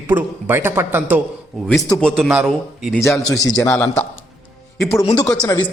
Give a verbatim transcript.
ఇప్పుడు బయటపడటంతో విస్తుపోతున్నారు ఈ నిజాలు చూసి జనాలంతా. ఇప్పుడు ముందుకొచ్చిన